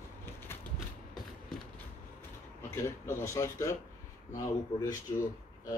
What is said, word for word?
Okay, that's our side step. Now we'll progress to